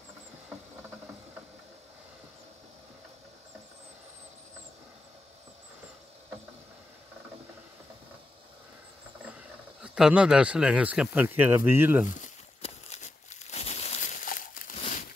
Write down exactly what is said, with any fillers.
Stanna där så länge jag ska parkera bilen.